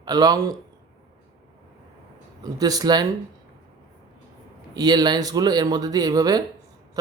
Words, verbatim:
along this line ইয়ের লাইন্সগুলো এর মধ্যে দিয়ে এইভাবে